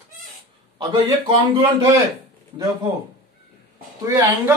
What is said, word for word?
अगर ये कॉन्ग्रुएंट है देखो तो ये एंगल